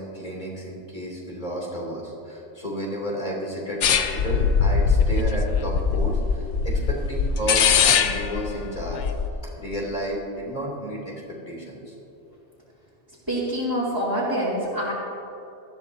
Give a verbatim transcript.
and clinics in case we lost ours. So whenever I visited hospital, I'd stare at cupboards, expecting herbs and livers in jars. Real life did not meet expectations. Speaking of organs,